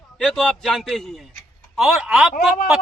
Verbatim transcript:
ये तो आप जानते ही हैं। और आपको